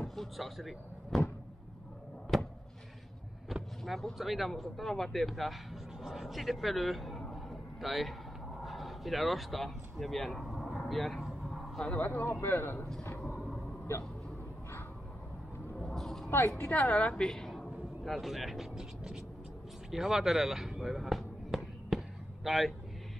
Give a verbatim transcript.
Goed zo, sorry. Mä en putsa mitään muuta, mutta vaan tee mitään sitepölyä tai mitä nostaa ja vien, vien aina vaikka tuohon pöydälle. Ja kaikki täällä läpi. Tälleen. Ihan vaan todella voi vähän. Tai